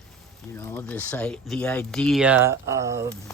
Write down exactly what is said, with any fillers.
You know, this I, the idea of